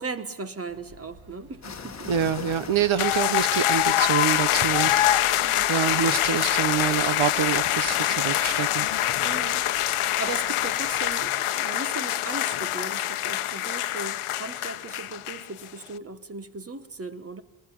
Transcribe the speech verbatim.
Trends wahrscheinlich auch, ne? Ja, ja. Ne, da haben die auch nicht die Ambitionen dazu. Da müsste ich dann meine Erwartungen auch ein bisschen zurückstecken. Aber es gibt ja trotzdem, man muss ja nicht alles studieren. Es gibt auch Berufe, handwerkliche Berufe, die bestimmt auch ziemlich gesucht sind, oder?